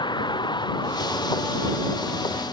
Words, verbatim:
(no speech)